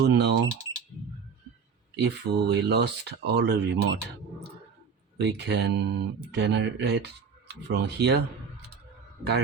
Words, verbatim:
to know if we lost all the remote. We can generate from here